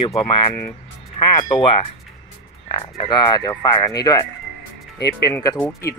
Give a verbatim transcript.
อยู่ประมาณห้าตัวอ่าแล้วก็เดี๋ยวฝากอันนี้ด้วยนี่เป็นกระทู้กรีด